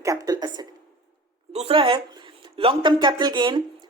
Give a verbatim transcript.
Capital asset. दूसरा है long term capital gain